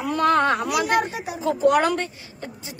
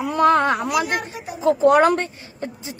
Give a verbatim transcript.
அம்மா அம்மா வந்து குழம்பு